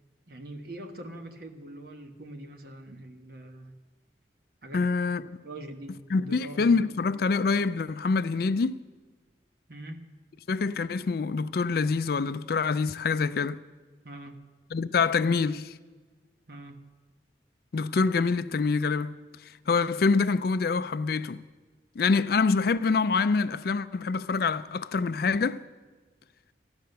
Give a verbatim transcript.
يعني ايه اكتر نوع بتحبه؟ اللي هو الكوميدي مثلا، الحاجات آه التراجيدي، كان في فيلم الدراما؟ اتفرجت عليه قريب لمحمد هنيدي. امم. مش فاكر كان اسمه دكتور لذيذ ولا دكتور عزيز، حاجة زي كده. اه. كان بتاع تجميل. اه. دكتور جميل للتجميل غالبا. هو الفيلم ده كان كوميدي أوي وحبيته. يعني أنا مش بحب نوع معين من الأفلام، أنا بحب أتفرج على أكتر من حاجة.